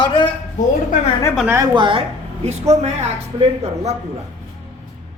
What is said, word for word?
और बोर्ड पे मैंने बनाया हुआ है, इसको मैं एक्सप्लेन करूंगा पूरा।